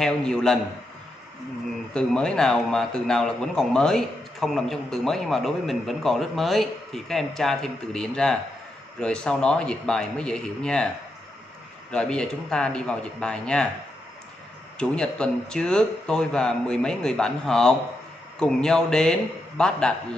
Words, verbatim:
theo nhiều lần. Từ mới nào mà từ nào là vẫn còn mới, không nằm trong từ mới nhưng mà đối với mình vẫn còn rất mới, thì các em tra thêm từ điển ra, rồi sau đó dịch bài mới dễ hiểu nha. Rồi bây giờ chúng ta đi vào dịch bài nha. Chủ nhật tuần trước tôi và mười mấy người bạn học cùng nhau đến Bát Đạt